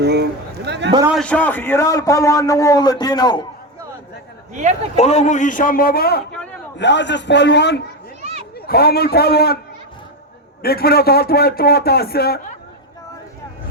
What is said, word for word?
बड़ा शाख इराल पहलवान नवोल दीनो ओलोगु ईशाम बाबा लाजिस पहलवान कामुल पहलवान एक मिनट हाथ में तो आता है